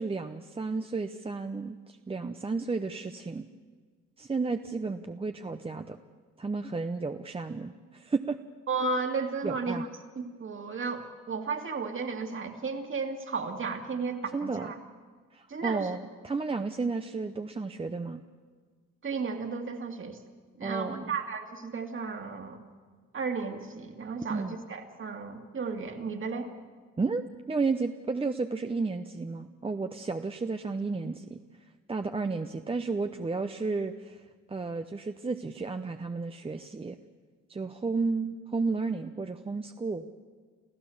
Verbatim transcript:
两三岁三两三岁的事情，现在基本不会吵架的，他们很友善的，哇，那真好，你好友爱，幸福。那我发现我家两个小孩天天吵架，天天打架，真的。真的是。哦，他们两个现在是都上学的吗？对，两个都在上学习。然后我哦，大的就是在上二年级，然后小的就嗯是在上幼儿园。你的嘞？嗯，六年级不六岁不是一年级吗？哦，我的小的是在上一年级，大的二年级，但是我主要是呃就是自己去安排他们的学习，就 home home learning 或者 home school。